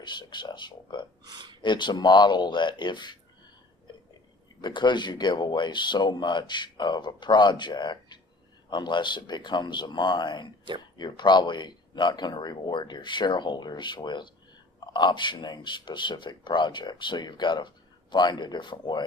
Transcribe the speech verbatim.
successful. But it's a model that if, because you give away so much of a project, unless it becomes a mine, yep. you're probably not going to reward your shareholders with optioning specific projects. So you've got to find a different way.